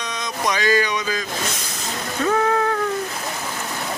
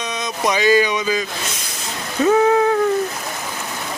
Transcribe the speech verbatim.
পায়ে আমাদের